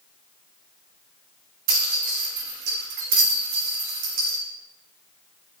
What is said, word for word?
(no speech)